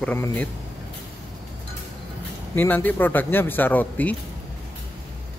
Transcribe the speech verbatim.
per menit. Ini nanti produknya bisa roti,